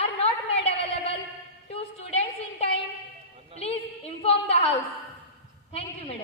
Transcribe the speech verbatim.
are not made available to students in time, please inform the house. Thank you, madam.